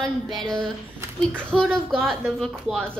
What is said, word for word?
done better. We could have got the Rayquaza.